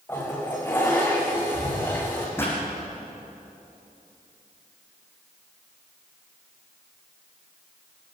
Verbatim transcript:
(no speech)